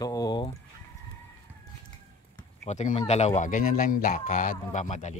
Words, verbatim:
So, o tingin mong dalawa, ganyan lang lakad, magmamadali.